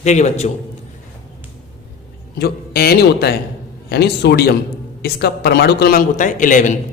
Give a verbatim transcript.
देखिए बच्चों, जो एन होता है यानी सोडियम, इसका परमाणु क्रमांक होता है इलेवन।